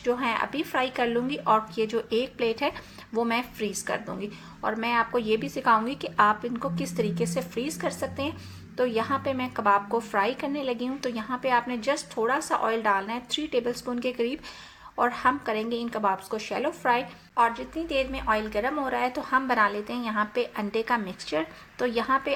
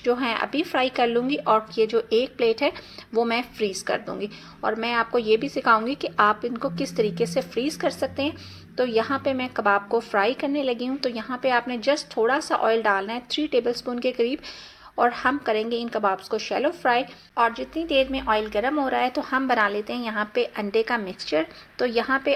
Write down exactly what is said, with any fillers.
जो है अभी फ्राई कर लूँगी और ये जो एक प्लेट है वो मैं फ्रीज़ कर दूँगी। और मैं आपको ये भी सिखाऊंगी कि आप इनको किस तरीके से फ्रीज़ कर सकते हैं। तो यहाँ पे मैं कबाब को फ्राई करने लगी हूँ। तो यहाँ पे आपने जस्ट थोड़ा सा ऑयल डालना है, थ्री टेबलस्पून के करीब, और हम करेंगे इन कबाब्स को शैलो फ्राई। और जितनी देर में ऑयल गर्म हो रहा है तो हम बना लेते हैं यहाँ पे अंडे का मिक्सचर। तो यहाँ पे